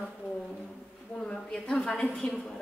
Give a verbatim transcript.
cu bunul meu prieten Valentin.